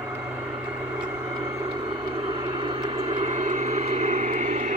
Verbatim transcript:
(no speech)